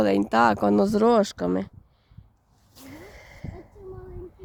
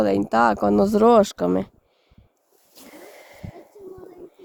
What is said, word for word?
Так, воно з рожками.